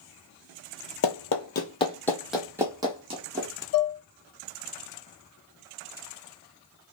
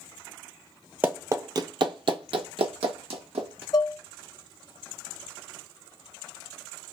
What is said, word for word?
(no speech)